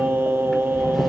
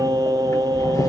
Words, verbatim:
(no speech)